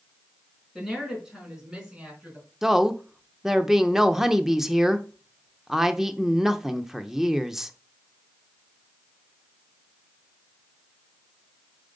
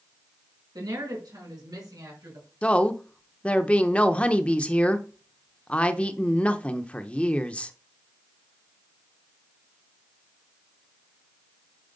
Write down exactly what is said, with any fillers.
The narrative tone is missing after the... So, there being no honeybees here, I've eaten nothing for years.